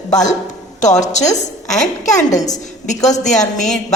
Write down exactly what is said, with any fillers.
bulb, torches and candles because they are made by